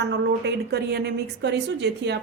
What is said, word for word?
આનો લોટ એડ કરી અને મિક્સ કરીશું જેથી